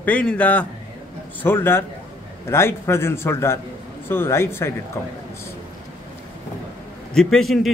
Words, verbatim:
Pain in the shoulder, right frozen shoulder, so right sided complaints. The patient is